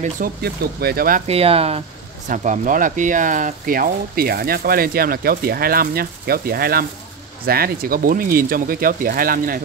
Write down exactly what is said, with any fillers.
Bên shop tiếp tục về cho bác cái uh, sản phẩm đó là cái uh, kéo tỉa nhá. Các bác lên cho em là kéo tỉa hai mươi lăm nhá. Kéo tỉa hai mươi lăm. Giá thì chỉ có bốn mươi nghìn cho một cái kéo tỉa hai mươi lăm như này thôi.